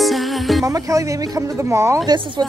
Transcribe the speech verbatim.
Mama Kelly made me come to the mall. This is what